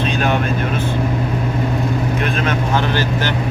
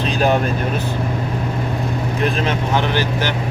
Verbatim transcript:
ilave ediyoruz. Gözüm hep hararette.